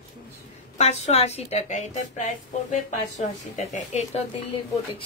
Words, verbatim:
পাঁচশো আশি টাকা, এটা প্রাইস পড়বে পাঁচশো আশি টাকা। এটা দিল্লির বুটিক